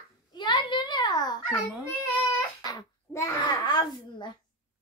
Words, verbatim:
Ya Lüra. Tamam. Anne. Ağzında.